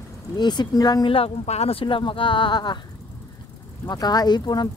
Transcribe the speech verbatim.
Iniisip nilang nila kung paano sila maka makaipon ng